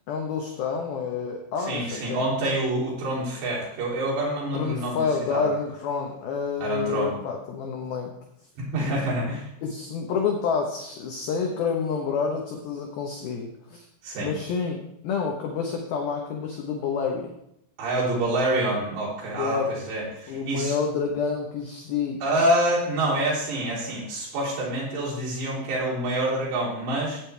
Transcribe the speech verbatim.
É onde eles estão. eh, Ah, não Sim, sei. sim, onde tem o, o trono de ferro, que eu, eu agora não me lembro Trono do de nome da Ferro, da cidade. Iron Era um Throne. Pá, também não me lembro. E se me perguntasses sem eu querer me lembrar, eu de certeza conseguia. Mas Sim. sim, não, a cabeça que está lá, a cabeça do Balerion. Ah, é o do Balerion. Ok, ah, É pois é. o maior Isso. dragão que existia. Ah, não, é assim, é assim. Supostamente eles diziam que era o maior dragão, mas